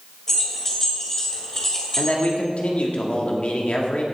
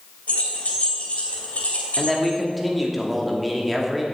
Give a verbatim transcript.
And that we continue to hold a meeting every